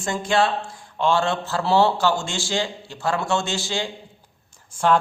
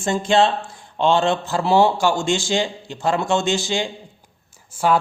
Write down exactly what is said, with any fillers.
संख्या और फर्मों का उद्देश्य, ये फर्म का उद्देश्य